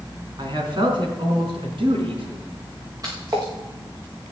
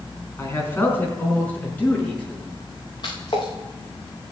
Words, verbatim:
I have felt it almost a duty to